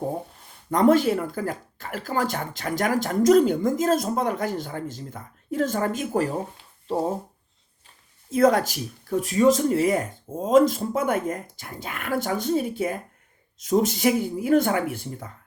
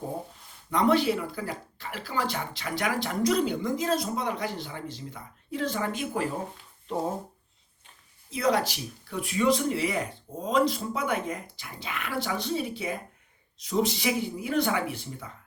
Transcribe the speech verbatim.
고 나머지에는 그냥 깔끔한 잔, 잔잔한 잔주름이 없는 이런 손바닥을 가진 사람이 있습니다. 이런 사람이 있고요. 또 이와 같이 그 주요선 외에 온 손바닥에 잔잔한 잔선이 이렇게 수없이 새겨지는 이런 사람이 있습니다.